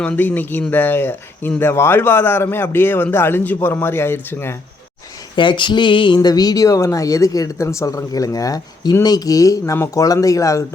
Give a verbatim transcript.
வந்து இன்றைக்கி இந்த இந்த வாழ்வாதாரமே அப்படியே வந்து அழிஞ்சு போகிற மாதிரி ஆயிடுச்சுங்க. ஆக்சுவலி இந்த வீடியோவை நான் எதுக்கு எடுத்தேன்னு சொல்கிறேன்னு கேளுங்க. இன்றைக்கி நம்ம குழந்தைகளாகட்டும்